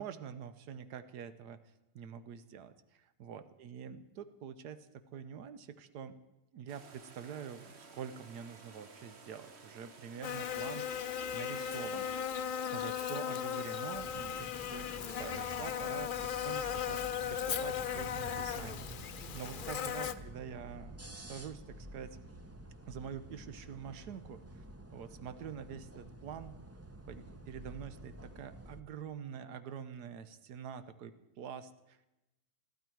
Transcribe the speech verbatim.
можно, но всё никак я этого не могу сделать. Вот. И тут получается такой нюансик, что я представляю, сколько мне нужно вообще сделать. Уже примерно план нарисован. Уже всё оговорено. Пришла пора потихонечку приступать к написанию. Но вот каждый раз, когда я сажусь, так сказать, за мою пишущую машинку, вот смотрю на весь этот план, пон передо мной стоит такая огромная огромная стена, такой пласт